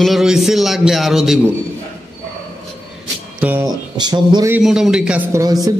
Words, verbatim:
রয়েছে, লাগলে আরো দিব। তো সব ঘরেই মোটামুটি কাজ করা হয়েছে।